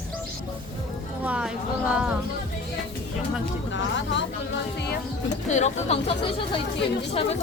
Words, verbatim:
우와 이쁘다. 영상 찍나? 다음 불러주세요. 그 러프 방청 쓰셔서 이 뒤에 인지샵에서